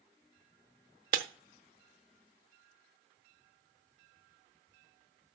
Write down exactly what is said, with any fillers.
(no speech)